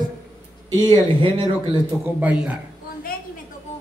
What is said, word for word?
y el género que les tocó bailar.